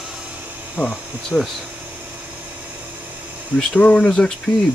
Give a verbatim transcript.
Oh, what's this? Restore Windows X P